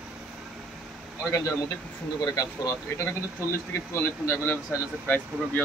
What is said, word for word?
Organza মধ্যে খুব সুন্দর করে কাজ করা আছে। এটারও কিন্তু চল্লিশ থেকে চুয়াল্লিশ পর্যন্ত অ্যাভেলেবল সাইজ আছে। প্রাইস পড়বে